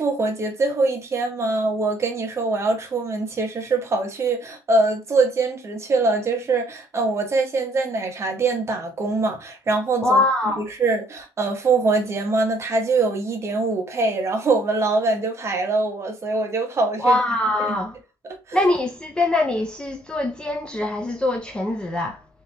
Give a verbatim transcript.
复活节最后一天吗？我跟你说我要出门，其实是跑去呃做兼职去了，就是呃我在现在奶茶店打工嘛，然后昨天不哇，是呃复活节吗？那他就有一点五配，然后我们老板就排了我，所以我就跑去。哇，那你是在那里是做兼职还是做全职的？